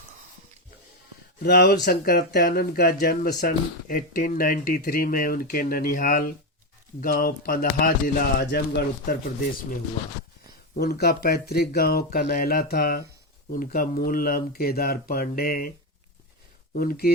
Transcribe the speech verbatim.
राहुल शंकरात्यानंद का जन्म सन अठारह सौ तिरानवे में उनके ननिहाल गांव पंदहा जिला आजमगढ़ उत्तर प्रदेश में हुआ। उनका पैतृक गांव कनैला था। उनका मूल नाम केदार पांडे। उनकी